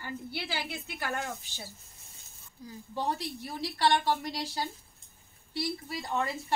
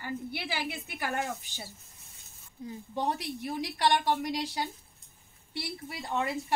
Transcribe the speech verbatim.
and ये जाएंगे इसके कलर ऑप्शन, बहुत ही unique colour combination, pink with orange